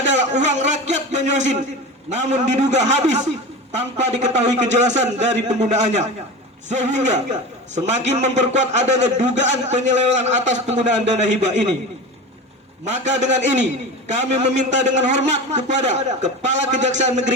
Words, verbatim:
adalah uang rakyat Banyuasin, namun diduga habis tanpa diketahui kejelasan dari penggunaannya, sehingga semakin memperkuat adanya dugaan penyelewengan atas penggunaan dana hibah ini. Maka dengan ini kami meminta dengan hormat kepada Kepala Kejaksaan Negeri